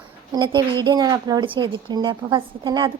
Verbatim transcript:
ഇന്നത്തെ വീഡിയോ ഞാൻ അപ്ലോഡ് ചെയ്തിട്ടുണ്ട്. അപ്പോൾ ഫസ്റ്റ് തന്നെ അത്